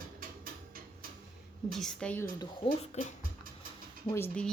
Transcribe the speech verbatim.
Дістаю з духовки. Ось дивіться.